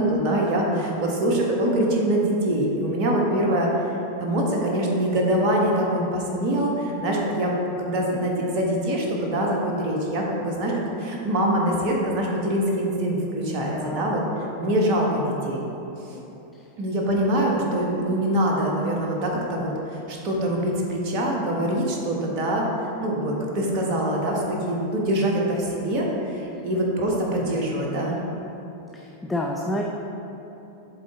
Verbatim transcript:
Да, я вот слушаю, как он кричит на детей. И у меня вот первая эмоция, конечно, негодование, как он посмел. Знаешь, как я, когда за, на де- за детей что-то, да, заходит речь, я как бы, знаешь, как мама наседка, знаешь, материнский инстинкт включается, да, вот мне жалко детей. Ну, я понимаю, что ну, не надо, наверное, вот так как-то вот что-то рубить с плеча, говорить что-то, да, ну, вот, как ты сказала, да, все-таки, ну, держать это в себе и вот просто поддерживать, да. Да, знаешь,